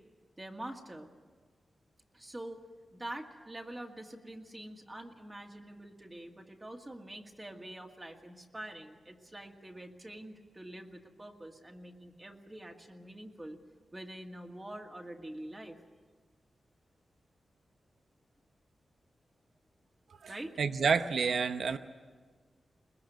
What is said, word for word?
their master. So that level of discipline seems unimaginable today, but it also makes their way of life inspiring. It's like they were trained to live with a purpose and making every action meaningful, whether in a war or a daily life, right? Exactly, and, and